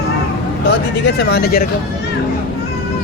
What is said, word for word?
Oh, didigan sa manager ko.